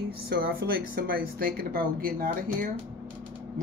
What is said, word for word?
So I feel like somebody's thinking about getting out of here.